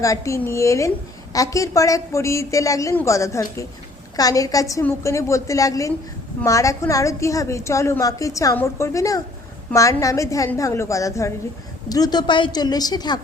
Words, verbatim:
গাঁটি নিয়ে এলেন। একের পর এক পরিয়ে দিতে লাগলেন গদাধরকে। কানের কাছে মুখ এনে বলতে লাগলেন, মার এখন আরতি হবে, চলো, মাকে চামর করবে না। মার নামে ধ্যান ভাঙল গদাধরের। দ্রুত পায়ে চলল সে ঠাকুর